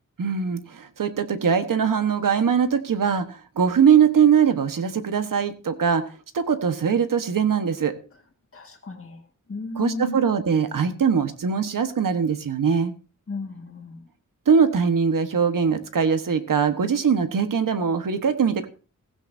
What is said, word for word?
うん、そういった時、相手の反応が曖昧な時は、ご不明な点があればお知らせくださいとか、一言添えると自然なんです。確かに。うーこうしたフォん。ローで相手も質問しやすくなるんですよね。うんうん。どのタイミングや表現が使いやすいか、ご自身の経験でも振り返ってみてく